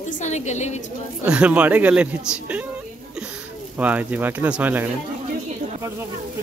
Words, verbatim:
तो सारे गले विच बस माड़े गले विच वाह जी वाह कितना सोहने लग रहे हैं।